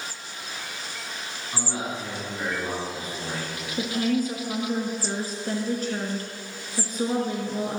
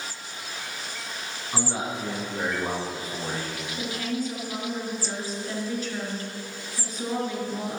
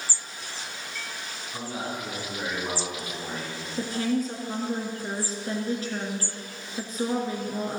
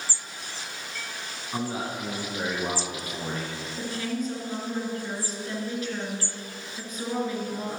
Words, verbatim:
I'm not feeling very well this morning. The pangs of hunger and thirst then returned, absorbing all